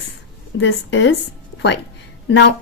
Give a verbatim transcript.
This is y. Now